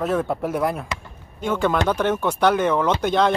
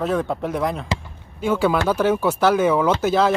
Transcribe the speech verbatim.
rollo de papel de baño. Dijo que mandó a traer un costal de olote ya. ya